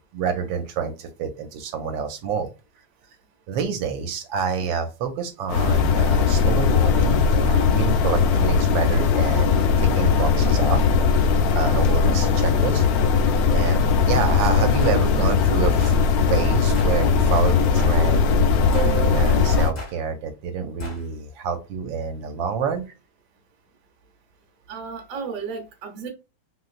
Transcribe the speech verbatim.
rather than trying to fit into someone else's mold. These days, I uh, focus on uh, slower living, meaningful activities rather than ticking boxes off uh, a wellness checklist. And yeah, uh, have you ever gone through a f- phase where you followed the trend in uh, self care that didn't really help you in the long run? Uh, oh, like absolutely.